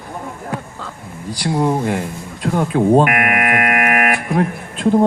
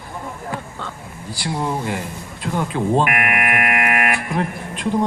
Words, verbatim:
이 친구 예, 초등학교 오 학년. 그러면 초등학교